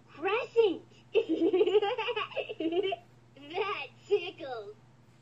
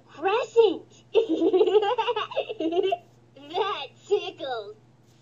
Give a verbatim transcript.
present. That tickles.